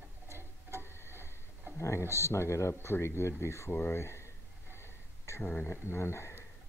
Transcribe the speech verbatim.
I can snug it up pretty good before I turn it, and then